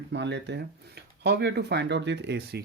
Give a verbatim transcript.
मान लेते हैं। How we have to find out this A C.